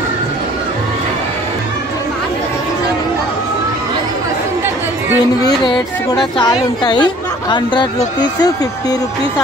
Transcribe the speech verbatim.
దీనివి rates కూడా చాలా ఉంటాయి. Hundred rupees, fifty rupees